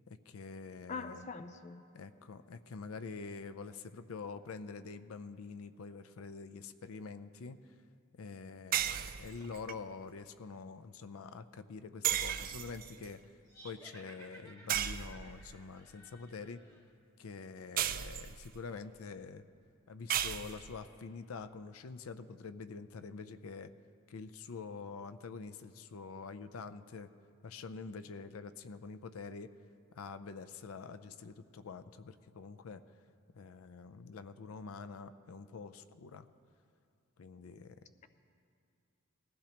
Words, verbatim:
e Ah, ha che, senso. ecco, e che magari volesse proprio prendere dei bambini poi per fare degli esperimenti e, e loro riescono insomma a capire questa cosa, solamente che poi c'è il bambino insomma senza poteri che sicuramente ha visto la sua affinità con lo scienziato, potrebbe diventare invece che, che il suo antagonista, il suo aiutante, lasciando invece il ragazzino con i poteri a vedersela a gestire tutto quanto, perché comunque eh, la natura umana è un po' oscura, quindi